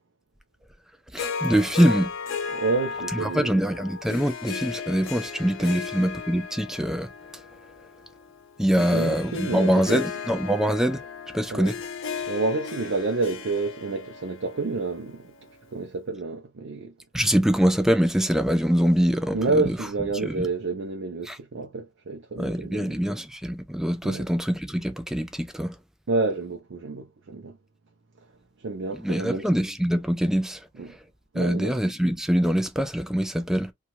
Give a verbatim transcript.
De films? Ouais, film Mais en fait, j'en ai regardé tellement des films, ça dépend. Si tu me dis que t'aimes les films apocalyptiques, euh, il y a World War Z. Non, World War Z, je sais pas si tu connais. Bon, en fait, si, mais je l'ai regardé avec. Euh, c'est un acteur, c'est un acteur connu, là. Je sais plus comment il s'appelle, là. Mais... Je sais plus comment ça s'appelle, mais tu sais, c'est l'invasion de zombies euh, un Là, peu ouais, de si, je fou. l'ai regardé, que- j'avais j'avais bien aimé lui aussi, je me rappelle. J'avais très bien Ouais, il est aimé. bien, il est bien ce film. Toi, toi, c'est ton truc, les trucs apocalyptiques, toi. Ouais, j'aime beaucoup, j'aime beaucoup, j'aime bien. J'aime bien. Mais il y en a plein des films d'apocalypse. Euh, D'ailleurs, il y a celui, celui dans l'espace, là, comment il s'appelle?